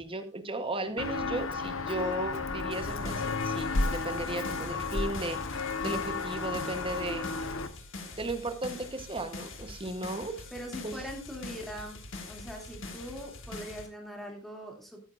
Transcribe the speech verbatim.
Y yo yo, o al menos yo, si yo viviese así, sí dependería como del fin, de del objetivo, depende de de lo importante que sea, ¿no? O si no, Pero si pues fuera en tu vida, o sea, si tú podrías ganar algo, su-